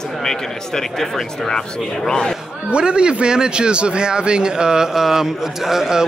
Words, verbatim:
make an aesthetic difference, they're absolutely wrong. What are the advantages of having a, um, a,